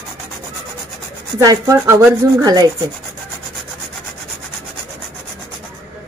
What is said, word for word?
जायफळ आवर्जून घालायचे.